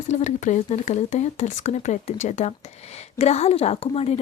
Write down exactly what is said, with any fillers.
అసలు వారికి ప్రయోజనాలు కలుగుతాయో తెలుసుకునే ప్రయత్నం చేద్దాం. గ్రహాలు రాకుమాడిన